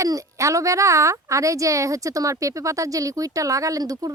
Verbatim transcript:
aloe vera আর এই যে হচ্ছে তোমার পেঁপে পাতার যে লিকুইডটা লাগালেন দুপুর